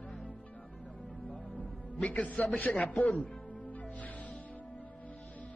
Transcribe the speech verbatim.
May kasama siyang hapon.